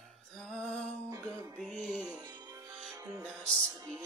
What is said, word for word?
Araw gabi nasa